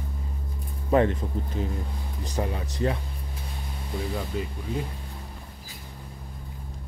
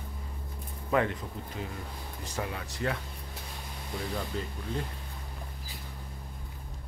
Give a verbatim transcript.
Mai de făcut uh, instalația, cu lega becurile.